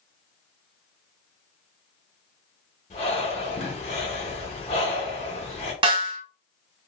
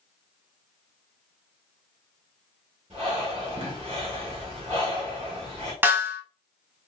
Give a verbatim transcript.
(no speech)